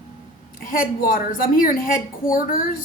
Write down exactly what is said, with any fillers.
headwaters. I'm hearing headquarters.